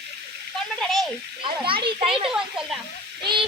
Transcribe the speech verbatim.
பண்ணடா டேய் அது daddy three two one சொல்றா three